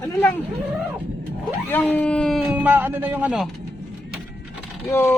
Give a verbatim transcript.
Ano lang? Yung ma ano na yung ano? Yung